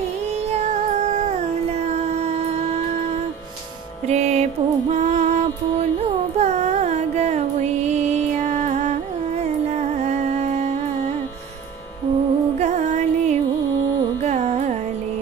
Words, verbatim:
రేపు మాపులు బాగా ఉయ్యాల ఊగాలి ఊగాలి